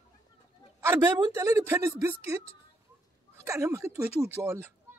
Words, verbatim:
Are baby won't tell any pennies biscuit? Can I make it to a jola?